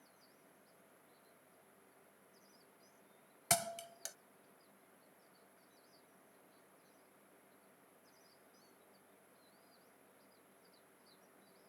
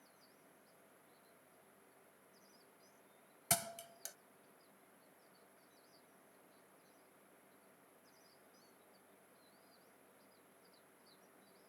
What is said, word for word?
(no speech)